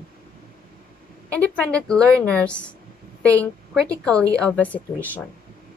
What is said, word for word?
Independent learners think critically of a situation.